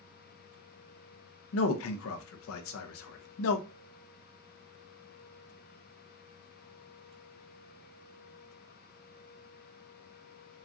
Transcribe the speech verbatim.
"No, Pencroft," replied Cyrus Harding, "no."